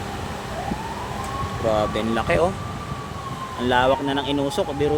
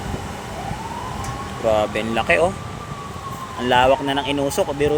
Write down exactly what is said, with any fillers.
Grabe, ang laki oh. Ang lawak na ng inusok, biro